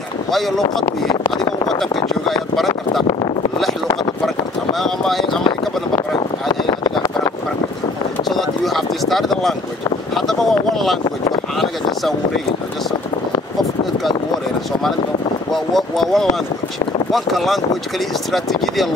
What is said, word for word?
waayo luqad weeye adiga wadanka jooga ayaad baran kartaa lix luqad baran kartaa ma ama ama ka badan baran adiga baran baran kartaa so that you have to start the language hadaba waa one language waxa anaga jasa wareegay jasa qof dadka wareer Soomaalida waa waa one language one language kali istiraatiijiyada